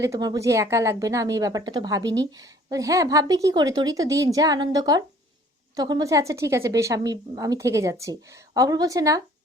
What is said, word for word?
তোমার বুঝি একা লাগবে না, আমি এই ব্যাপারটা তো ভাবিনি। হ্যাঁ ভাববি কি করে, তোরই তো দিন, যা আনন্দ কর। তখন বলছে আচ্ছা ঠিক আছে বেশ, আমি আমি থেকে যাচ্ছি। অভ্র বলছে না